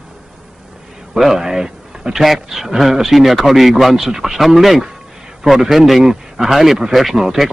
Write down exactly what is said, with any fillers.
Well, I attacked a senior colleague once at some length for defending a highly professional technical